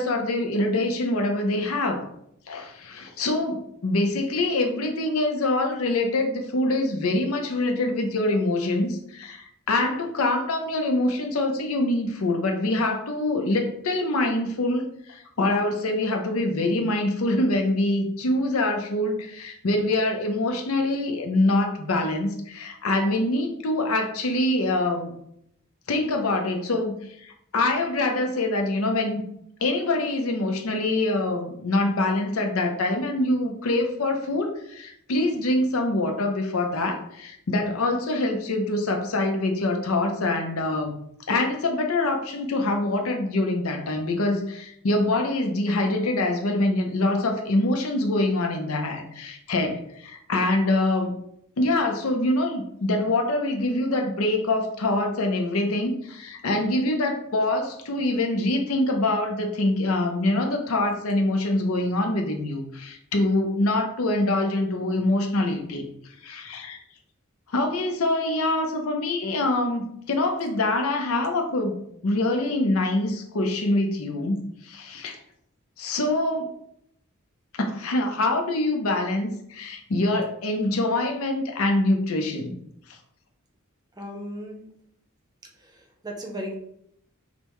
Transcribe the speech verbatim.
or the irritation whatever they have. So basically everything is all related, the food is very much related with your emotions. And to calm down your emotions also you need food, but we have to little mindful, or I would say we have to be very mindful when we choose our food, when we are emotionally not balanced, and we need to actually uh, think about it. So I would rather say that, you know, when anybody is emotionally uh, not balanced at that time and you crave for food, please drink some water before that. That also helps you to subside with your thoughts, and uh, and it's a better option to have water during that time, because your body is dehydrated as well when you, lots of emotions going on in the ha- head. And um yeah, so you know that water will give you that break of thoughts and everything, and give you that pause to even rethink about the think um, you know the thoughts and emotions going on within you, to not to indulge into emotional eating. Okay, so yeah, so for me, um, you know, with that, I have a qu- really nice question with you. So, how do you balance your enjoyment and nutrition? Um, that's a very